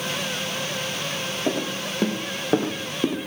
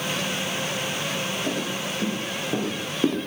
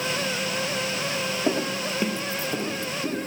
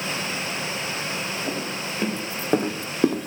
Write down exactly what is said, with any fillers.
(no speech)